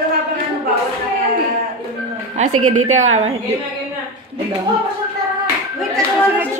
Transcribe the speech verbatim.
Ah, sige, dito. Ito. Wait,